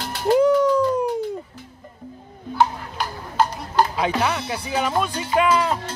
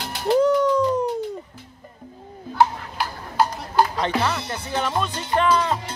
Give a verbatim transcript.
Woo. Ahí está, que siga la música.